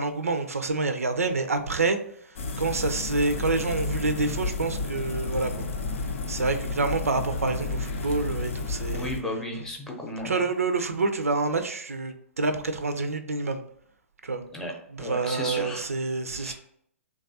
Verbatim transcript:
l'engouement, donc forcément ils regardaient, mais après, quand, ça quand les gens ont vu les défauts, je pense que voilà quoi. C'est vrai que clairement par rapport par exemple au football et tout, c'est... Oui, bah oui, c'est beaucoup moins. Tu vois, le, le, le football, tu vas à un match, tu es là pour quatre-vingt-dix minutes minimum, tu vois. Ouais, enfin, ouais c'est sûr. C'est...